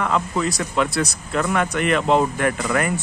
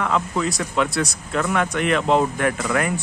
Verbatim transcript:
आपको इसे परचेस करना चाहिए अबाउट दैट रेंज।